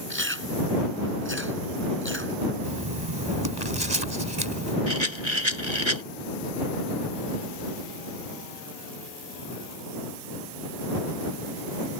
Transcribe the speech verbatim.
(no speech)